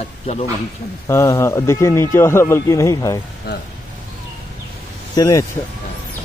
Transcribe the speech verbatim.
चलो वही चलो। हाँ हाँ देखिए नीचे वाला बल्कि नहीं खाए। हाँ चले अच्छा।